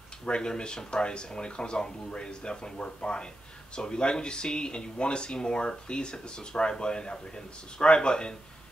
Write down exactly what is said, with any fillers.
regular admission price, and when it comes out on Blu-ray, it's definitely worth buying. So if you like what you see and you want to see more, please hit the subscribe button. After hitting the subscribe button,